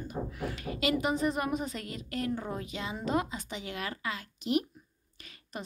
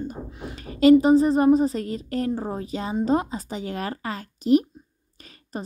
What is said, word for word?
Entonces vamos a seguir enrollando hasta llegar aquí. Entonces